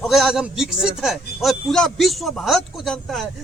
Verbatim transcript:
और आज हम विकसित हैं और पूरा विश्व भारत को जानता है।